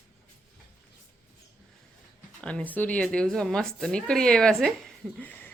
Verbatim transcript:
અને સૂર્યદેવ જો મસ્ત નીકળી આવ્યા છે